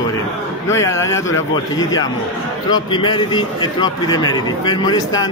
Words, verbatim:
Noi allenatori a volte gli diamo troppi meriti e troppi demeriti, fermo restando